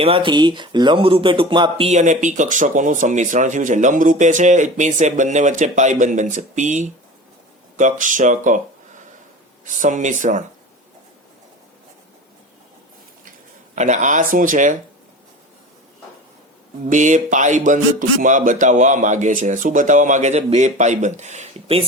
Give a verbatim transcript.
એમાંથી લંબરૂપે ટૂંકમાં પી અને પી કક્ષકોનું સંમિશ્રણ થયું છે. લંબરૂપે છે ઇટ મીન્સ એ બંને વચ્ચે પાઈ બંધ બનશે. પી કક્ષક સંમિશ્રણ અને આ શું છે બે પાઈ બંધ ટૂંકમાં બતાવવા માંગે છે. શું બતાવવા માંગે છે? બે પાઈ બંધ. It means